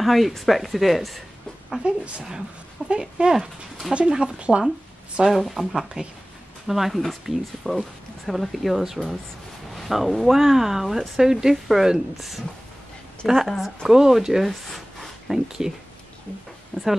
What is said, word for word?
how you expected it? I think so. I think, yeah. I didn't have a plan, so I'm happy. Well, I think it's beautiful. Let's have a look at yours, Roz. Oh, wow, that's so different. Did that's that. gorgeous. Thank you. Thank you. Let's have a look.